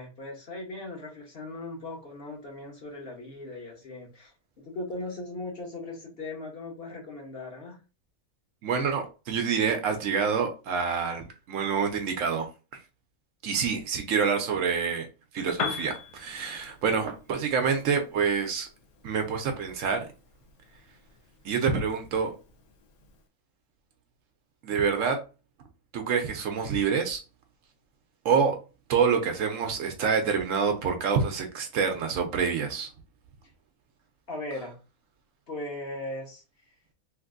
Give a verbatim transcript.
Pues ahí bien, reflexionando un poco, ¿no? También sobre la vida y así. Tú que conoces mucho sobre este tema, ¿qué me puedes recomendar, ah? Bueno, yo diré, has llegado al buen momento indicado. Y sí, sí quiero hablar sobre filosofía. Bueno, básicamente, pues me he puesto a pensar y yo te pregunto, ¿de verdad tú crees que somos libres? ¿O todo lo que hacemos está determinado por causas externas o previas? A ver, pues